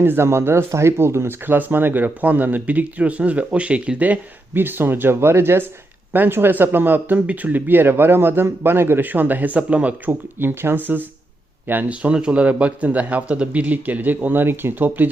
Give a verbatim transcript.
Aynı zamanda sahip olduğunuz klasmana göre puanlarını biriktiriyorsunuz ve o şekilde bir sonuca varacağız. Ben çok hesaplama yaptım. Bir türlü bir yere varamadım. Bana göre şu anda hesaplamak çok imkansız. Yani sonuç olarak baktığında haftada birlik gelecek. Onlarınkini toplayacağım.